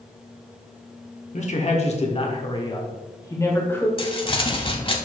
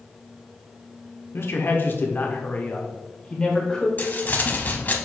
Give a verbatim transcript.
Mister Hedges did not hurry up. He never could.